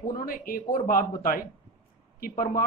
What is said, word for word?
उन्होंने एक और बात बताई कि परमाणु